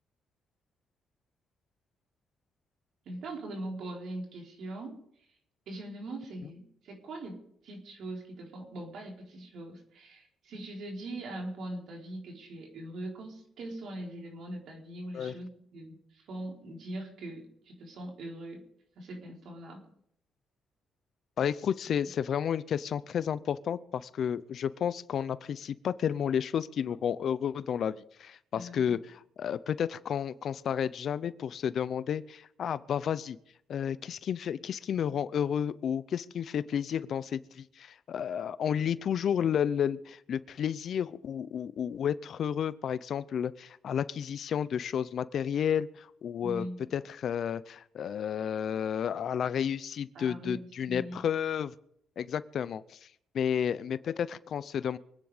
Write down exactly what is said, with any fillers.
J'étais en train de me poser une question et je me demande c'est c'est quoi les petites choses qui te font, bon, pas les petites choses. Si tu te dis à un point de ta vie que tu es heureux, cons- quels sont les éléments de ta vie ou les Ouais. choses qui te font dire que tu te sens heureux à cet instant-là? Ah, écoute, c'est, c'est vraiment une question très importante parce que je pense qu'on n'apprécie pas tellement les choses qui nous rendent heureux dans la vie. Parce Euh, que euh, peut-être qu'on qu'on s'arrête jamais pour se demander, ah bah vas-y, euh, qu'est-ce qui me fait, qu'est-ce qui me rend heureux ou qu'est-ce qui me fait plaisir dans cette vie? Euh, on lit toujours le, le- le plaisir ou, ou- ou- ou être heureux, par exemple, à l'acquisition de choses matérielles ou euh, oui, peut-être euh, euh, à la réussite de, à de- d'une réussir. épreuve, exactement. Mais, mais peut-être qu'on se demande